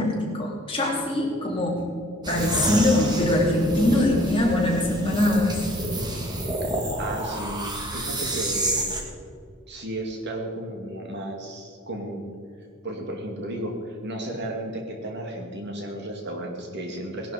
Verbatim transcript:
anárquico. Yo así como parecido, pero argentino, diría con las empanadas. Ah, sí. Sí es algo como más común. Porque, por ejemplo, digo, no sé realmente qué tan argentinos sean los restaurantes que dicen restaurantes